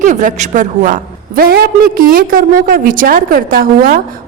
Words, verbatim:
के वृक्ष पर हुआ। वह अपने किए कर्मों का विचार करता हुआ